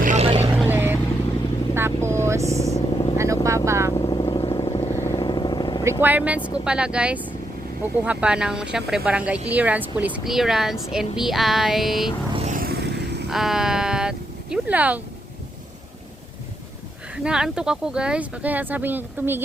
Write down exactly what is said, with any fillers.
Babalik ulit. Tapos, ano pa ba? Requirements ko pala guys. Kukuha pa ng, syempre, barangay clearance, police clearance, N B I. At, uh, yun lang. Naantok ako guys. Kaya sabi nga tumigil.